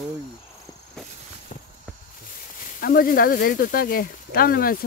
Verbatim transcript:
나머지 나도 내일 또 따게. 따놓으면